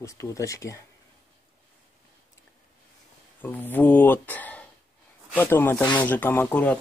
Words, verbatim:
пустоточки. Вот. Потом это ножиком аккуратно